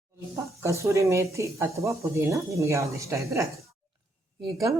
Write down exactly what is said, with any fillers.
ಸ್ವಲ್ಪ ಕಸೂರಿ ಮೇಥಿ ಅಥವಾ ಪುದೀನ ನಿಮಗೆ ಯಾವ್ದು ಇಷ್ಟ ಇದ್ದರೆ ಹಾಕಿ. ಈಗ